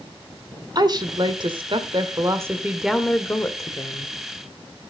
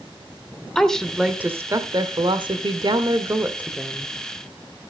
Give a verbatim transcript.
I should like to stuff their philosophy down their gullet again.